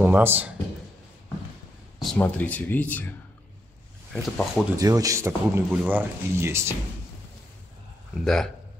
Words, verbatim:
У нас, смотрите, видите, это по ходу дела Чистопрудный бульвар и есть. Да.